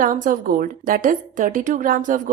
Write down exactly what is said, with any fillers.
grams of gold, that is thirty-two grams of gold